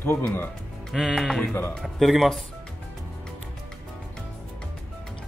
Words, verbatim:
糖分が多いから。いただきます。